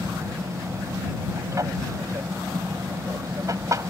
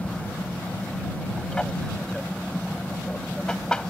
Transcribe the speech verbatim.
(no speech)